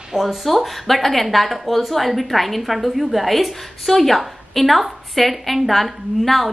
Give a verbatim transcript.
also, but again that also I'll be trying in front of you guys. So yeah, enough said and done. Now